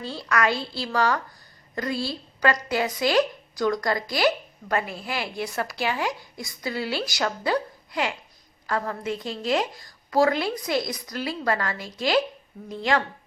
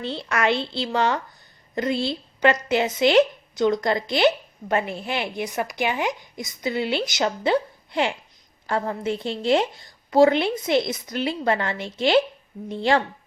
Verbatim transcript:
आई, इमा, री प्रत्यय से जुड़ करके बने हैं। ये सब क्या है? स्त्रीलिंग शब्द हैं। अब हम देखेंगे पुल्लिंग से स्त्रीलिंग बनाने के नियम।